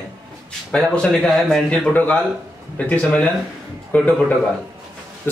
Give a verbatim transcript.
पहला क्वेश्चन लिखा है मैंट्रियल प्रोटोकॉल, पृथ्वी सम्मेलन, क्योटो प्रोटोकॉल।